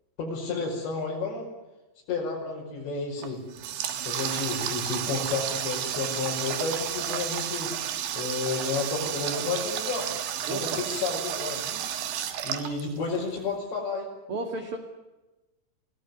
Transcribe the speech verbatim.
Sobre seleção aí, vamos esperar para ano que vem aí se, se a gente se, se contar com o campeão aí, para ano que vem a gente é, na Copa do Mundo nós vamos ter que sair agora. E depois a gente volta a falar aí. Ô, fechou.